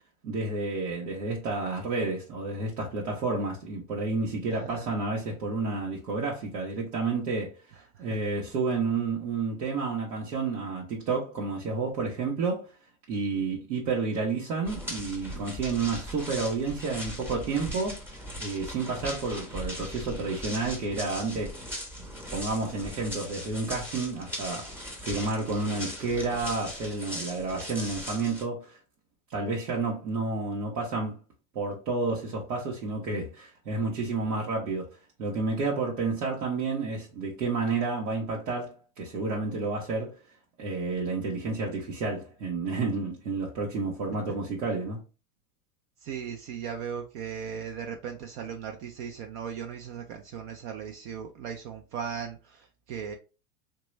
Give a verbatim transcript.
desde, desde estas redes o desde estas plataformas, y por ahí ni siquiera pasan a veces por una discográfica, directamente eh, suben un, un tema, una canción a TikTok, como decías vos, por ejemplo, y hiperviralizan y consiguen una super audiencia en poco tiempo, eh, sin pasar por, por el proceso tradicional que era antes, pongamos en ejemplo, desde un casting hasta firmar con una disquera, hacer la grabación, el lanzamiento. Tal vez ya no, no, no pasan por todos esos pasos, sino que es muchísimo más rápido. Lo que me queda por pensar también es de qué manera va a impactar, que seguramente lo va a hacer, eh, la inteligencia artificial en, en, en los próximos formatos musicales, ¿no? Sí, sí, ya veo que de repente sale un artista y dice, no, yo no hice esa canción, esa la hizo, la hizo un fan, que